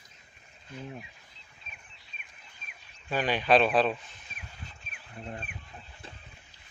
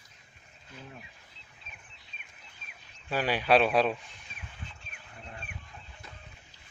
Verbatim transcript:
ના નહીં સારું સારું